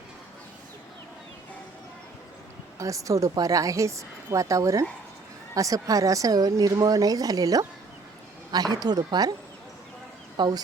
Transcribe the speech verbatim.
आज थोडंफार आहेच वातावरण, असं फार असं निर्मळ नाही झालेलं आहे, थोडंफार पाऊस